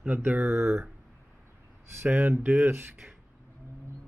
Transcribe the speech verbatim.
Another SanDisk